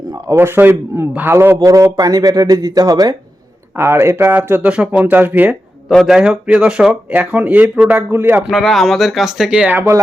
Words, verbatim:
অবশ্যই ভালো বড় পানি ব্যাটারি দিতে হবে, আর এটা চোদ্দোশো পঞ্চাশ ভি এ। তো যাই হোক প্রিয় দর্শক, এখন এই প্রোডাক্টগুলি আপনারা আমাদের কাছ থেকে অ্যাভেলেবল